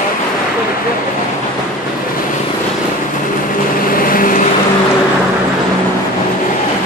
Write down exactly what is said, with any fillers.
(no speech)